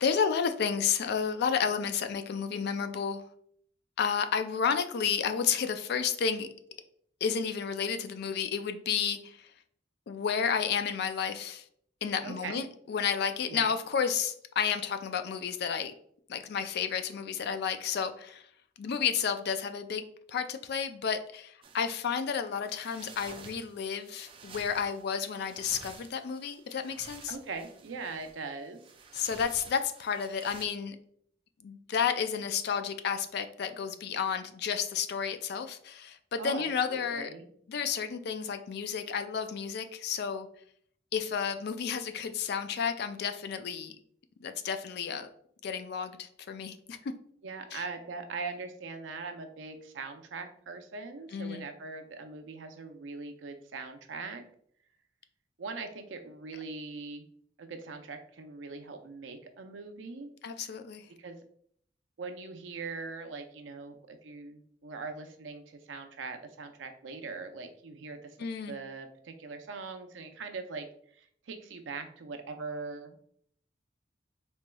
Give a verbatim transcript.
There's a lot of things, a lot of elements that make a movie memorable. Uh, ironically, I would say the first thing isn't even related to the movie. It would be where I am in my life in that Okay. moment when I like it. Now, of course, I am talking about movies that I like, my favorites or movies that I like. So the movie itself does have a big part to play, but I find that a lot of times I relive where I was when I discovered that movie, if that makes sense. Okay. Yeah, it does. So that's that's part of it. I mean, that is a nostalgic aspect that goes beyond just the story itself. But then, Oh, you know, there are absolutely. there are certain things like music. I love music, so if a movie has a good soundtrack, I'm definitely that's definitely uh getting logged for me. Yeah, I that I understand that. I'm a big soundtrack person, so Mhm. whenever th- a movie has a really good soundtrack, one, I think it really a good soundtrack can really help make a movie Absolutely. because when you hear like, you know, if you w- are listening to soundtrack the soundtrack later, like you hear this Mm, the particular songs and it kind of like takes you back to whatever